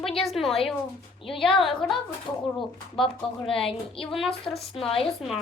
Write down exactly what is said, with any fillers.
Бо я знаю, я грав в ту гру «Бабка Гренні», і вона страшна, я знаю.